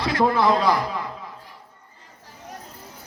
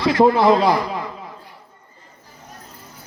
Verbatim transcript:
होना होगा।